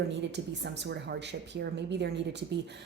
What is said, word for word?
there needed to be some sort of hardship here. Maybe there needed to be